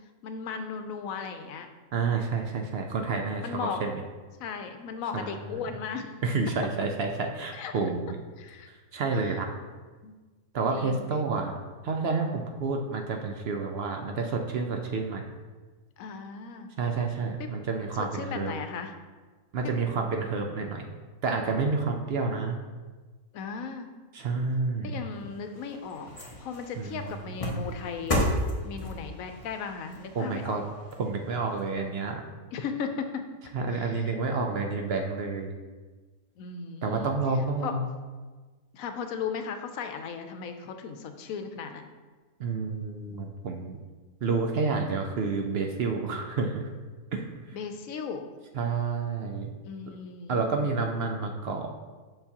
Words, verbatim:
มันมันนัวๆอะไรอย่างเงี้ยอ่าใช่ใช่ใช่คนไทยน่าจะชมันเหมาะอบเส้นเนี่ยใช่มันเหมาะใช่ กับเด็กอ้วนมาก ใช่ใช่ใช่ใช่ถูกใช่เลยล่ะแต่ว่าเพจริงสโต้อะถ้าให้ผมพูดมันจะเป็นฟิลแบบว่ามันจะสดชื่นสดชื่นหน่อยอ่าใช่ใช่ใช่พี่มันจะมีความเป็นสดชื่นแบบเฮิร์บไหนอะคะมันจะพี่มีความเป็นเฮิร์บหน่อยๆแต่อาจจะไม่มีความเปรี้ยวนะอ่าใช่ก็ยังนึกไม่ออกพอมันจะอืมเทียบกับเมนูไทยเมนูไหนได้บ้างคะนึกโอ้ ภาพ my ไม่ออก god ผมนึกไม่ออกเลยอันเนี้ย ใช่อันอันนี้นึกไม่ออกเลยในแบงค์เลยอืแต่ว่ามต้องลองต้องเพราะลองค่ะพอจะรู้ไหมคะเขาใส่อะไรอะทำไมเขาถึงสดชื่นขนาดนั้นอืมเหมือนผมรู้แค่อย่างเดียวคือเบซิล เบซิลใช่อืม อ่ะแล้วก็มีน้ำมันมะกอก